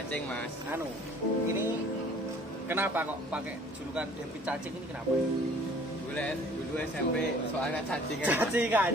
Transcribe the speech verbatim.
Cacing mas. Anu, ini kenapa kok pakai julukan David Cacing ini kenapa? Dulu dulu S M P soalnya cacing. Cacing kan.